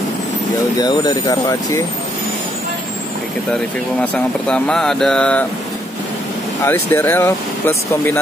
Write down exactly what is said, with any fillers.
jauh-jauh dari Karawaci. Oke, kita review pemasangan pertama, ada Aris D R L plus kombinasi